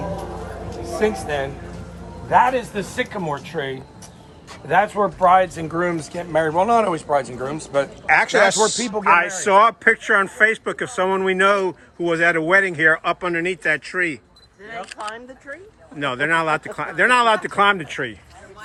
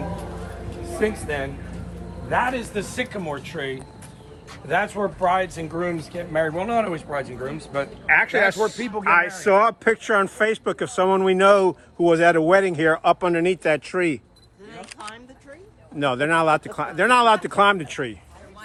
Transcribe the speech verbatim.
Since then, that is the sycamore tree. That's where brides and grooms get married. Well, not always brides and grooms, but actually, that's where people get I married. I saw a picture on Facebook of someone we know who was at a wedding here up underneath that tree. Did they climb the tree? No, they're not allowed to climb. They're not allowed to climb the tree.